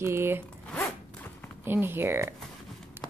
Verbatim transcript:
key in here.